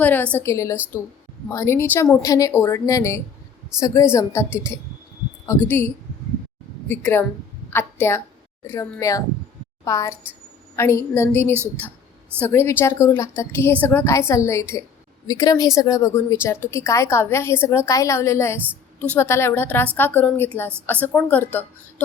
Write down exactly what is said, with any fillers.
बरं असं केलेलंस तू? मानिनीच्या मोठ्याने ओरडण्याने सगळे जमतात तिथे. अगदी विक्रम, आत्या, रम्या, पार्थ आणि नंदिनीसुद्धा सगळे विचार करू लागतात की हे सगळं काय चाललं इथे. विक्रम हे सगळं बघून विचारतो की काय काव्या, हे सगळं काय लावलेलं आहेस? तू स्वतःला एवढा त्रास का करून घेतलास? असं कोण करतं? तो